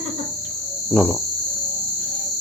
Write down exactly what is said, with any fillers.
No lo.